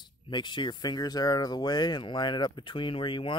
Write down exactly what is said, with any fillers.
Make sure your fingers are out of the way and line it up between where you want.